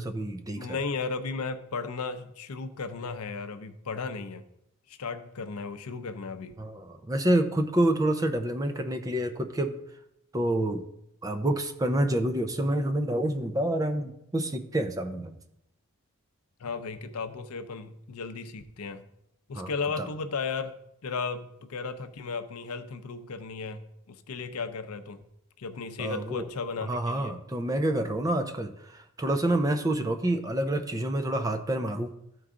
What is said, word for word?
अभी देख रहा नहीं यार, अभी मैं पढ़ना शुरू करना है यार, अभी पढ़ा नहीं है। स्टार्ट करना है, वो शुरू करना है अभी। है। हाँ, वैसे खुद को थोड़ा सा डेवलपमेंट करने के लिए खुद के तो बुक्स पढ़ना जरूरी है, उससे हमें हमें नॉलेज मिलता है और हम कुछ सीखते हैं सामने वाले से। हाँ भाई, किताबों से अपन जल्दी सीखते हैं। हाँ उसके अलावा तू किताब। बता यार, तेरा तू कह रहा था कि मैं अपनी हेल्थ इंप्रूव करनी है। उसके लिए क्या कर रहा है तू, कि अपनी आ, सेहत को वो अच्छा बनाने हाँ के लिए? हाँ, तो मैं क्या कर रहा हूँ ना आजकल, थोड़ा सा ना मैं सोच रहा हूँ कि अलग अलग चीज़ों में थोड़ा हाथ पैर मारूँ।